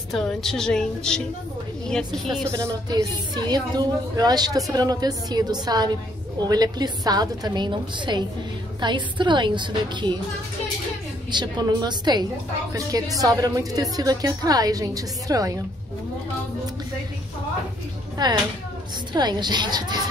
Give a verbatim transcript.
Bastante, gente. E aqui tá sobrando tecido. Eu acho que tá sobrando tecido, sabe? Ou ele é plissado também, não sei. Tá estranho isso daqui. Tipo, não gostei. Porque sobra muito tecido aqui atrás, gente. Estranho. É, estranho, gente.